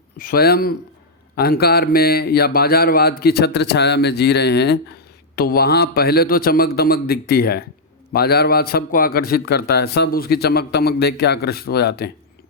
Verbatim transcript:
स्वयं अहंकार में या बाजारवाद की छत्र छाया में जी रहे हैं तो वहाँ पहले तो चमक दमक दिखती है। बाजारवाद सबको आकर्षित करता है, सब उसकी चमक दमक देख के आकर्षित हो जाते हैं।